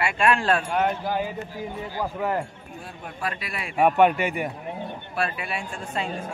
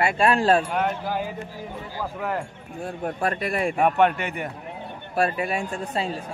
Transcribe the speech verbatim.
काय काय आणलं? गाय तीन एक वासरू आहे. बरं बरं. पार्ट्या गाय? हा पार्ट्या आहेत. पार्ट्या गायचं कसं सांगितलं?